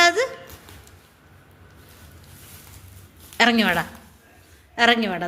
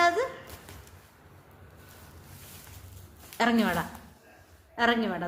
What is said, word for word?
അത് ഇറങ്ങി വേടാ ഇറങ്ങി വേടാ